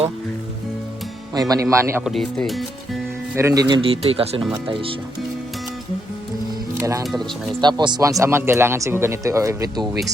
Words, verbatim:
May mani-mani ako dito eh. Meron din yun dito eh, kaso namatay siya. Kailangan talaga siya malis. Tapos once a month, kailangan siguro ganito or every two weeks.